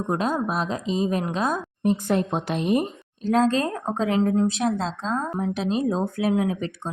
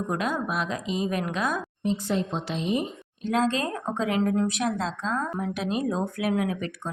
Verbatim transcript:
కూడా బాగా ఈవెన్గా మిక్స్ అయిపోతాయి. ఇలాగే ఒక రెండు నిమిషాల దాకా మంటని లో ఫ్లేమ్లోనే పెట్టుకొని